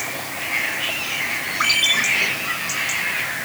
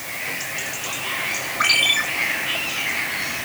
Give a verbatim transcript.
(no speech)